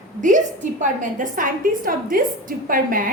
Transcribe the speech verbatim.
This department, the scientists of this department